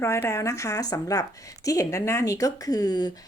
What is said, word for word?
ร้อยแล้วนะคะสำหรับที่เห็นด้านหน้านี้ก็คือ